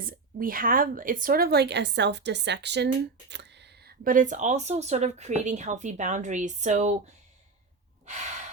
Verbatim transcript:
we have, it's sort of like a self-dissection, but it's also sort of creating healthy boundaries. So